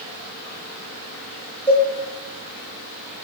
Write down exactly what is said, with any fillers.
(no speech)